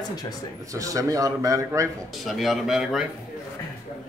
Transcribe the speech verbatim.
That's interesting. It's a semi-automatic rifle. Semi-automatic rifle.